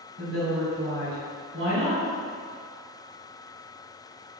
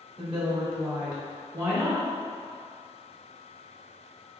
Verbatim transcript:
The miller replied, "Why not?"